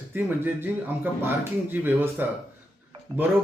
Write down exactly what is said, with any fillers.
ती म्हणजे जी आमकां पार्किंग जी वेवस्था बरोबर